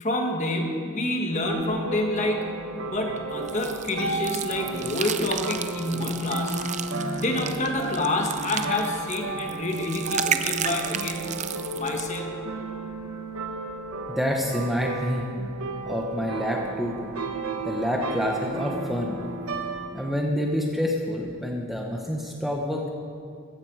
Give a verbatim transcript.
From them, we learn from them like but other finishes like whole topic in one class. Then after the class, I have sit and read anything again by again myself. That's remind me of my lab too. The lab classes are fun, and when they be stressful, when the machines stop work,